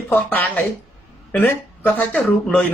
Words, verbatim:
พอตางไงเห็นไหมก็ท้ายจะรูปเลย